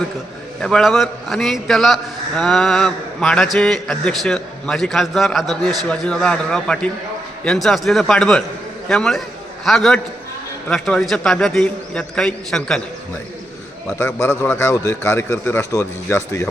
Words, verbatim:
त्या बळावर आणि त्याला म्हाडाचे अध्यक्ष माजी खासदार आदरणीय शिवाजीदादा आढळराव पाटील यांचं असलेलं पाठबळ, त्यामुळे हा गट राष्ट्रवादीच्या ताब्यात येईल यात काही शंका नाही. आता बराच वेळा काय होतं, कार्यकर्ते राष्ट्रवादीचे जास्त